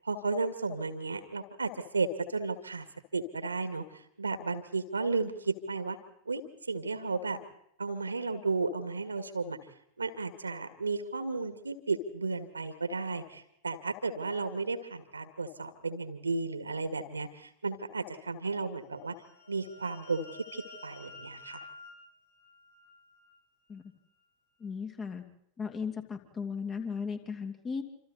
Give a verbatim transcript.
พอเขานำส่งมาอย่างเงี้ย เราก็อาจจะเสพเสียจนเราขาดสติก็ได้เนาะ แบบบางทีก็ลืมคิดไปว่า อุ๊ย สิ่งที่เขาแบบเอามาให้เราดู เอามาให้เราชมอะ มันอาจจะมีข้อมูลที่บิดเบือนไปก็ได้ แต่ถ้าเกิดว่าเราไม่ได้ผ่านการตรวจสอบเป็นอย่างดี หรืออะไรแบบเนี้ย มันก็อาจจะทำให้เราเหมือนแบบว่ามีความรู้ที่ผิดไป อย่างเงี้ยค่ะ อืม งี้ค่ะ เราเองจะปรับตัวนะคะในการที่